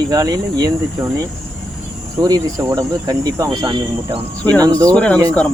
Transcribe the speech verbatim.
காலையில் ஏந்திரிச்சோடனே சூரிய திசை உடம்பு கண்டிப்பாக அவங்க சாமி கும்பிட்டாங்க. சூரிய நமஸ்காரம்